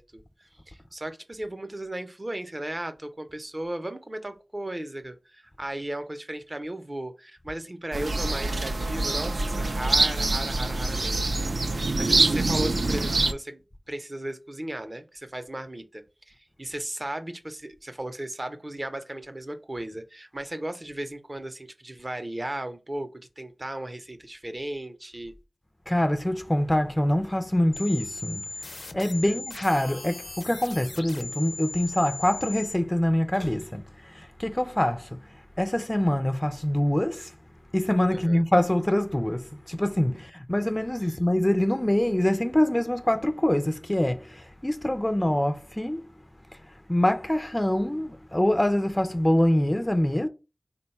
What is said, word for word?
Só que, tipo assim, eu vou muitas vezes na influência, né? Ah, tô com uma pessoa, vamos comer tal coisa. Aí é uma coisa diferente pra mim, eu vou. Mas assim, pra eu tomar iniciativa, nossa, rara, rara, rara, rara mesmo. Mas você falou assim, por exemplo, que você precisa às vezes cozinhar, né? Porque você faz marmita. E você sabe, tipo assim, você falou que você sabe cozinhar basicamente a mesma coisa. Mas você gosta de vez em quando, assim, tipo, de variar um pouco, de tentar uma receita diferente? Cara, se eu te contar que eu não faço muito isso, é bem raro. É que- o que acontece, por exemplo, eu tenho, sei lá, quatro receitas na minha cabeça. O que que eu faço? Essa semana eu faço duas e semana que vem eu Aham. faço outras duas. Tipo assim, mais ou menos isso. Mas ali no mês é sempre as mesmas quatro coisas, que é estrogonofe, macarrão, ou às vezes eu faço bolonhesa mesmo.